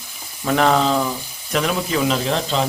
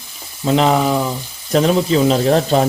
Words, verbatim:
మన చంద్రముఖి ఉన్నారు కదా ట్రాన్